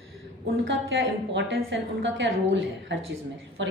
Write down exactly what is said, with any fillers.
उनका क्या इम्पोर्टेंस है, उनका क्या रोल है हर चीज़ में। फॉर